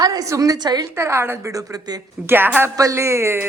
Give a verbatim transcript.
ಅರೆ ಸುಮ್ನೆ ಚೈಲ್ಡ್ ತರ ಆಡೋದ್ ಬಿಡು ಪ್ರತಿ. ಗ್ಯಾಪ್ ಅಲ್ಲಿ